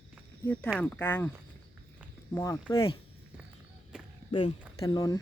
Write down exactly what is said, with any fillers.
อยู่ท่ามกลางหมอกเลยเบิ่งถนน